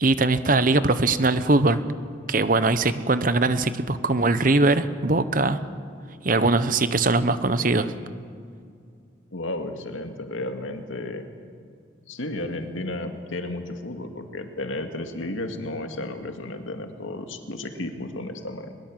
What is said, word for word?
Y también está la Liga Profesional de Fútbol, que bueno, ahí se encuentran grandes equipos como el River, Boca y algunos así que son los más conocidos. Wow, excelente, realmente. Sí, Argentina tiene mucho fútbol, porque tener tres ligas no es algo que suelen tener todos los equipos, honestamente.